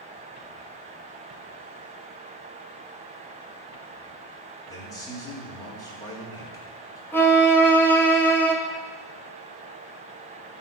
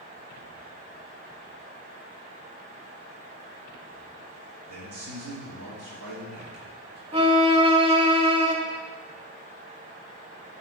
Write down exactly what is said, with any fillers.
Then Caesar walks right away.